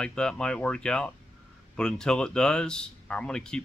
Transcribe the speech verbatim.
like that might work out. But until it does, I'm going to keep